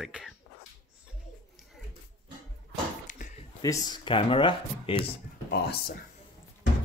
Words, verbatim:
This camera is awesome.